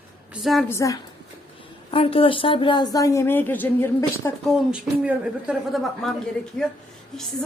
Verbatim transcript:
Güzel güzel. Arkadaşlar birazdan yemeğe gireceğim. yirmi beş dakika olmuş. Bilmiyorum. Öbür tarafa da bakmam gerekiyor. Hiç sizi